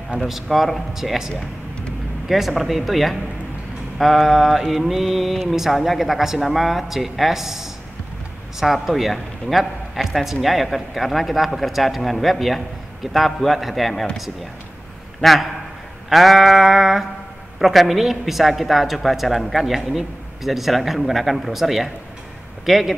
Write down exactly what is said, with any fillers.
underscore js ya. Oke, seperti itu ya. Uh, ini misalnya kita kasih nama js satu ya. Ingat ekstensinya ya, karena kita bekerja dengan web ya. Kita buat H T M L di sini ya. Nah, uh, program ini bisa kita coba jalankan ya. Ini bisa dijalankan menggunakan browser ya. Oke, kita